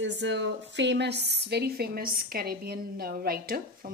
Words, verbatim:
is a famous, very famous Caribbean uh, writer from